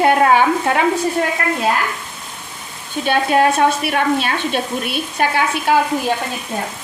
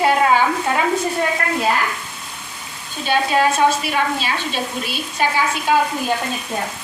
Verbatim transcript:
Garam, garam disesuaikan ya. Sudah ada saus tiramnya, sudah gurih. Saya kasih kaldu ya penyedap.